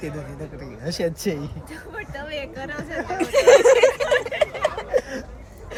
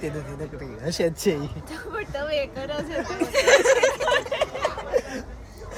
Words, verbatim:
હશે જ છે